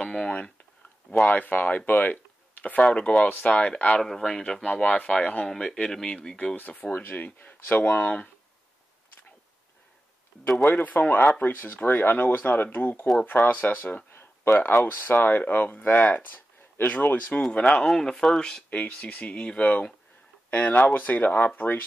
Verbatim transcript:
I'm on Wi-Fi, but if I were to go outside out of the range of my Wi-Fi at home, it, it immediately goes to four G. So um, the way the phone operates is great. I know it's not a dual-core processor, but outside of that, it's really smooth. And I own the first H T C Evo, and I would say the operation